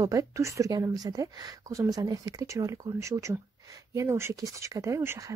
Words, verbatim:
tush surganimizda ko'zimizning effekti chiroyli ko'rinishi uchun. Yana o'sha kistichkada o'sha